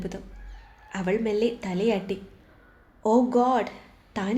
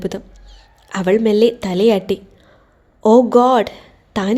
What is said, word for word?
അത്ഭുതം. അവൾ മെല്ലെ തലയാട്ടി. ഓ ഗോഡ്, താൻ